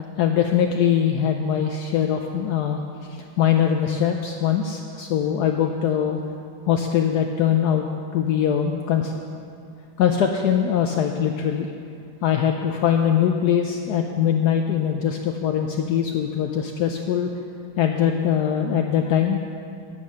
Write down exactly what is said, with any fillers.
I've definitely had my share of uh, minor mishaps once. So I booked a hostel that turned out to be a cons- construction uh, site, literally. I had to find a new place at midnight in a just a foreign city, so it was just stressful at that uh, at that time.